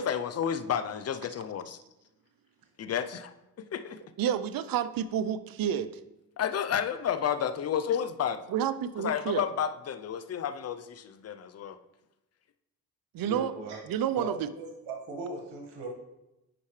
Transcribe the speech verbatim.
It was always bad and it's just getting worse. You get? Yeah, we just had people who cared. I don't I don't know about that. It was always bad. We have people who I remember cared. Back then they were still having all these issues then as well. You know, you know one of the for what was still from